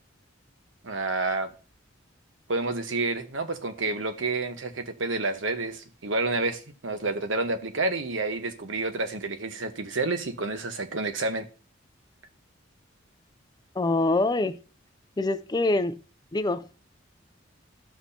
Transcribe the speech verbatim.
Ah, podemos decir, no, pues con que bloqueen ChatGPT de las redes. Igual una vez nos la trataron de aplicar y ahí descubrí otras inteligencias artificiales y con eso saqué un examen. Ay, pues es que, digo.